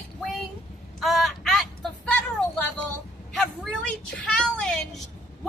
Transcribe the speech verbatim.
wing uh, at the federal level have really challenged